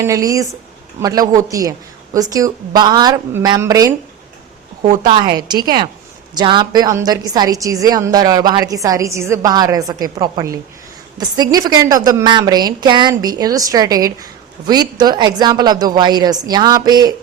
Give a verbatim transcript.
Release मतलब होती है, उसके बाहर मेम्ब्रेन होता है, ठीक है, जहां पे अंदर की सारी चीजें अंदर और बाहर की सारी चीजें बाहर रह सके properly. The significant of the membrane can be illustrated with the example of the virus. यहाँ पे